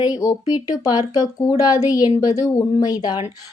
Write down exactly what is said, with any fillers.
அதை ஒப்பிட்டுப் பார்க்கக் கூடாது என்பது உண்மைதான்.